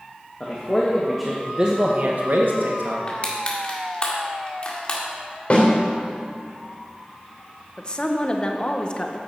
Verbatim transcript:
But before they could reach it, invisible hands raised TikTok. But some one of them always got the